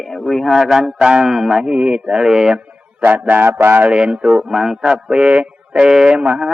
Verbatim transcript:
วิหารันตังมหิทะเลสัตตาปาเลนตุมังคเปเตมหา